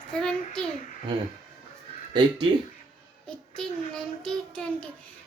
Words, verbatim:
seventeen. Hmm. eighty. eighty, ninety, twenty.